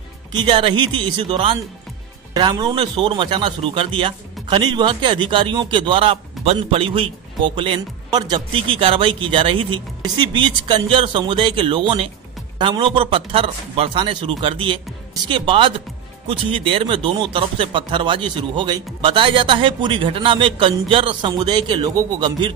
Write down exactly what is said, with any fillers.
की जा रही थी। इसी दौरान ग्रामीणों ने शोर मचाना शुरू कर दिया। खनिज विभाग के अधिकारियों के द्वारा बंद पड़ी हुई पोकलेन पर जब्ती की कार्रवाई की जा रही थी। इसी बीच कंजर समुदाय के लोगों ने ग्रामीणों पर पत्थर बरसाने शुरू कर दिए। इसके बाद कुछ ही देर में दोनों तरफ से पत्थरबाजी शुरू हो गई। बताया जाता है पूरी घटना में कंजर समुदाय के लोगों को गंभीर